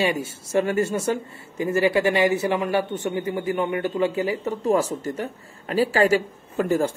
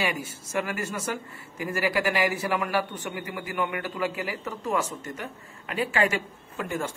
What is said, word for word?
न्यायाधीश सरन्यायाधीश नसेल, त्यांनी जर एखाद्या न्यायाधीशाला म्हणला तू समितीमध्ये नॉमिनेट तुला केलंय तर तू असतो तिथं, आणि एक कायदे पंडित असतो.